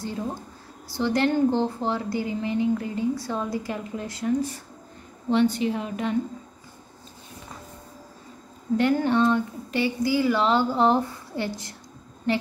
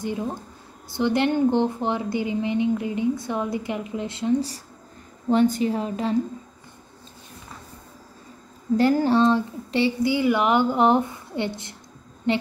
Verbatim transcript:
zero. So then go for the remaining readings, all the calculations. Once you have done, then uh, take the log of h.